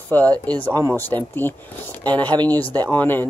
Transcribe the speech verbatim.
uh, is almost empty, and I haven't used the on and